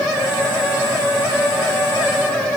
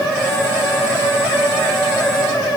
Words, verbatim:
(no speech)